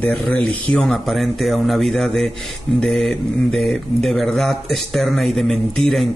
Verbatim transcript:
de religión aparente a una vida de, de, de, de verdad externa y de mentira